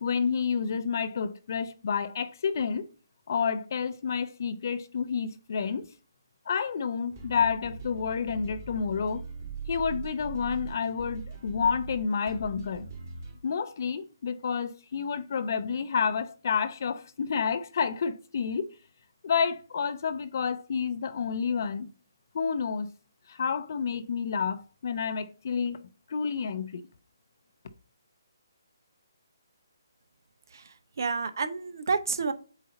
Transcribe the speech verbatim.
when he uses my toothbrush by accident or tells my secrets to his friends. I know that if the world ended tomorrow, he would be the one I would want in my bunker. Mostly because he would probably have a stash of snacks I could steal, but also because he is the only one who knows how to make me laugh when I'm actually truly angry. Yeah, and that's